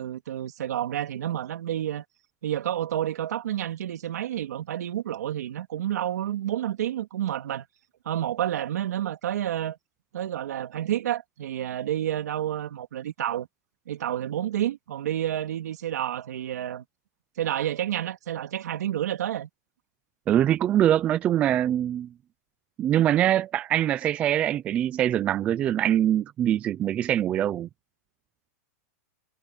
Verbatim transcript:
từ từ Sài Gòn ra thì nó mệt lắm đi. ờ, Bây giờ có ô tô đi cao tốc nó nhanh, chứ đi xe máy thì vẫn phải đi quốc lộ thì nó cũng lâu, bốn năm tiếng nó cũng mệt mình. Thôi một á là mới- nếu mà tới ờ, tới gọi là Phan Thiết đó thì ờ, đi ờ, đâu ờ, một là đi tàu, đi tàu thì bốn tiếng, còn đi ờ, đi đi xe đò thì ờ, xe đò giờ chắc nhanh á, xe đò chắc hai tiếng rưỡi là tới rồi. Ừ thì cũng được, nói chung là, nhưng mà nhá, tại anh là say xe đấy, anh phải đi xe giường nằm cơ, chứ anh không đi được mấy cái xe ngồi đâu.